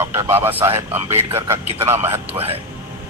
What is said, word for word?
Doctor Baba Saheb Ambedkar का कितना महत्व है।